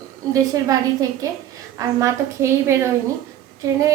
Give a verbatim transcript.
দেশের বাড়ি থেকে, আর মা তো খেয়েই বেরোয়নি। ট্রেনে